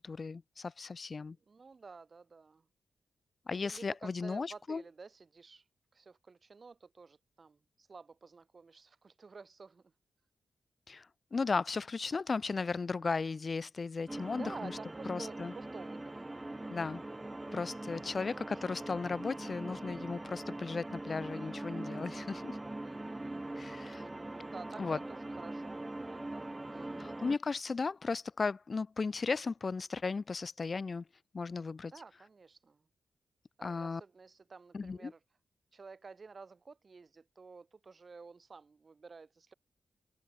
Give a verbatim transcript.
культуры сов совсем. Ну да, да-да. А если Либо в когда в одиночку отеле, да, сидишь, всё включено, то тоже там слабо познакомишься в культурой особенно. Ну да, всё включено, там вообще, наверно, другая идея стоит за этим отдыхом, Да, там что просто просто просто отдых. Да, просто человека, который устал на работе, нужно ему просто полежать на пляже и ничего не делать. Мгм. Да, Вот. тогда тоже хорошо иногда. Ну, мне кажется, да, просто ка ну, по интересам, по настроению, по состоянию можно выбрать. Да, конечно. А А, особенно если там, мгм. например, человек один раз в год ездит, то тут уже он сам выбирает, если